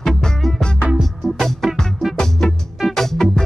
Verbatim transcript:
(no speech)